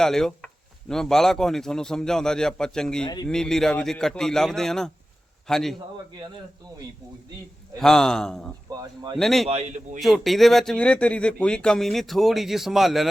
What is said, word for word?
ਲਿਓ ਮੈਂ ਬਾਹਲਾ ਕੁਛ ਨਹੀਂ ਤੁਹਾਨੂੰ ਸਮਝਾਉਂਦਾ ਜੇ ਆਪਾਂ ਚੰਗੀ ਨੀਲੀ ਰਾਵੀ ਦੀ ਕੱਟੀ ਲੱਭਦੇ ਆ ਨਾ ਹਾਂਜੀ ਹਾਂ ਨਹੀਂ ਨਹੀਂ ਝੋਟੀ ਦੇ ਵਿੱਚ ਵੀਰੇ ਤੇਰੀ ਤੇ ਕੋਈ ਕਮੀ ਨਹੀਂ ਥੋੜੀ ਜੀ ਸੰਭਾਲ